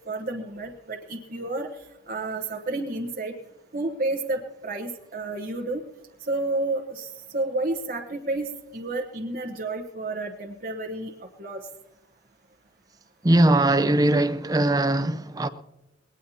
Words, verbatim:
for the moment, but if you are uh, suffering inside, who pays the price? Uh, you do. So so why sacrifice your inner joy for a temporary applause? Yeah, you're right. Uh,